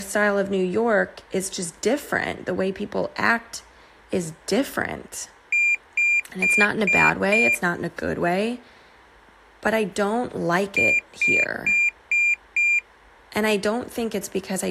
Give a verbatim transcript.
style of New York is just different. The way people act is different. And it's not in a bad way. It's not in a good way. But I don't like it here. And I don't think it's because I